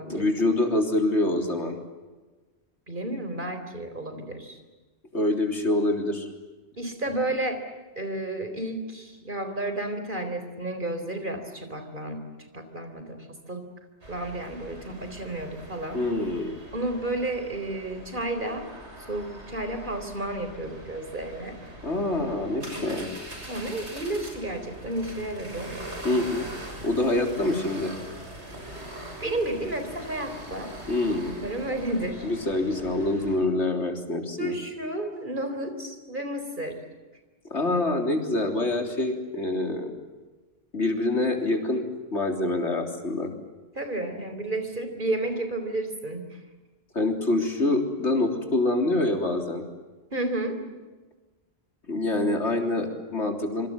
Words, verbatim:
Vücudu hazırlıyor o zaman. Bilemiyorum, belki olabilir. Öyle bir şey olabilir. İşte böyle e, ilk yavrulardan bir tanesinin gözleri biraz çapaklan, çapaklanmadı, hastalıklandı yani böyle tam açamıyordu falan. Hmm. Onu böyle e, çayla, soğuk çayla pansuman yapıyorduk gözlerine. Aa, ne güzel. Sonra iyileşti gerçekten, izleyemedi. Hı hı. O da hayatta mı şimdi? Benim bildiğim hepsi hayatta. Hmm. Umarım öyledir. Güzel güzel, Allah uzun ömürler versin hepsine. Şu nohut ve mısır. Aa, ne güzel, bayağı şey e, birbirine yakın malzemeler aslında. Tabii, yani birleştirip bir yemek yapabilirsin. Hani turşuda nohut kullanılıyor ya bazen. Hı hı. Yani aynı mantıklı